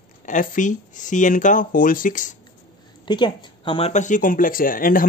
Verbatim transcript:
F E C N का whole six, ठीक है, हमारे पास ये कॉम्प्लेक्स है। एंड हम